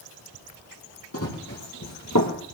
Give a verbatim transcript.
(no speech)